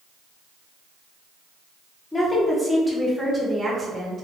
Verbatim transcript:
Nothing that seemed to refer to the accident.